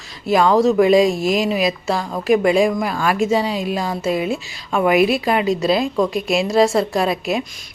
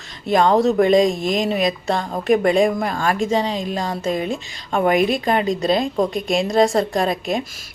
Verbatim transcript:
ಯಾವುದು ಬೆಳೆ ಏನು ಎತ್ತ ಅವಕ್ಕೆ ಬೆಳೆ ವಿಮೆ ಆಗಿದಾನೆ ಇಲ್ಲ ಅಂತ ಹೇಳಿ ಆ ಐ ಡಿ ಕಾರ್ಡ್ ಇದ್ದರೆ ಅವಕ್ಕೆ ಕೇಂದ್ರ ಸರ್ಕಾರಕ್ಕೆ